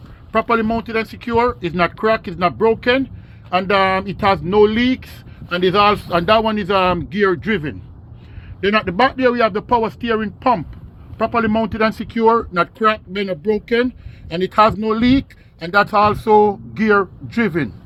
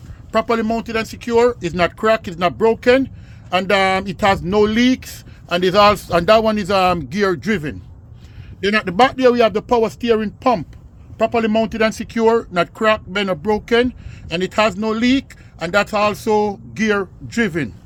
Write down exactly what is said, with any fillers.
properly mounted and secure. It's not cracked, it's not broken, and um, it has no leaks, and it's also, and that one is um, gear driven. Then at the back there we have the power steering pump, properly mounted and secure, not cracked, bent or broken, and it has no leak, and that's also gear driven.